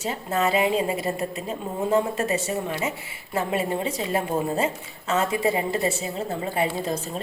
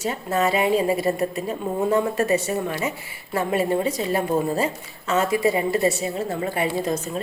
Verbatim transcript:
നാരായണി എന്ന ഗ്രന്ഥത്തിൻ്റെ മൂന്നാമത്തെ ദശകമാണ് നമ്മൾ ഇന്നിവിടെ ചൊല്ലാൻ പോകുന്നത്. ആദ്യത്തെ രണ്ട് ദശകങ്ങൾ നമ്മൾ കഴിഞ്ഞ ദിവസങ്ങളിൽ